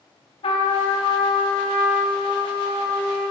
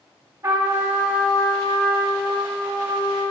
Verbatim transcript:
(no speech)